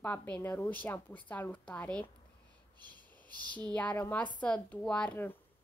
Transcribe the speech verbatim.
papenărul și am pus salutare și a rămas doar